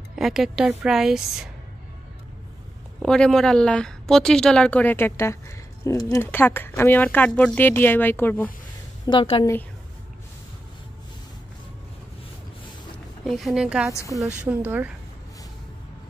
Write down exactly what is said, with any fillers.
এক একটার প্রাইস ওরে মোর আল্লাহ পঁচিশ ডলার করে এক একটা। থাক আমি আমার কার্ডবোর্ড দিয়ে ডিআইওয়াই করব, দরকার নেই। এখানে গাছগুলো সুন্দর।